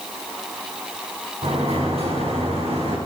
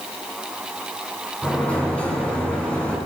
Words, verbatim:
(no speech)